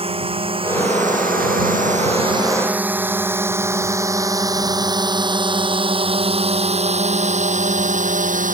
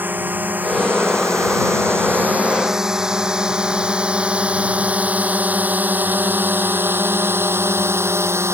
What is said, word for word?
(no speech)